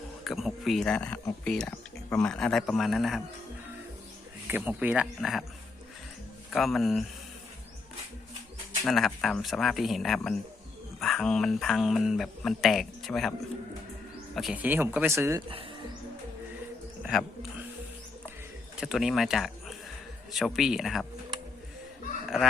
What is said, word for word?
เกือบหกปีแล้วนะครับหกปีแล้วประมาณอะไรประมาณนั้นนะครับเกือบหกปีแล้วนะครับก็มันนั่นแหละครับตามสภาพที่เห็นนะครับมันพังมันพังมันแบบมันแตกใช่ไหมครับโอเคทีนี้ผมก็ไปซื้อนะครับเจ้าตัวนี้มาจาก Shopee นะครับ